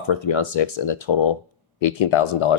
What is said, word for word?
for three on six and a total eighteen thousand dollars